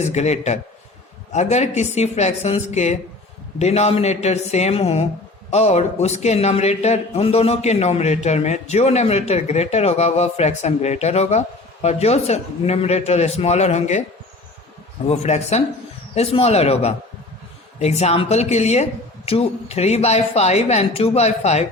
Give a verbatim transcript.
Is greater. अगर किसी fractions के डिनोमिनेटर सेम हो और उसके नंबरेटर, उन दोनों के नोमिनेटर में जो नंबरेटर ग्रेटर होगा वह फ्रैक्शन ग्रेटर होगा और जो नंबरेटर स्मॉलर होंगे वो फ्रैक्शन स्मॉलर होगा। एग्जाम्पल के लिए to three by five and two by five